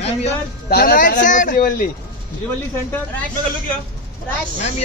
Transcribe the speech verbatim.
Right side. Right side. Right side.